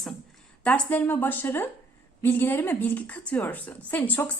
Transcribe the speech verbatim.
Derslerime başarı, bilgilerime bilgi katıyorsun. Seni çok